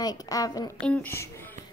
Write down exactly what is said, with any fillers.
Like I have an inch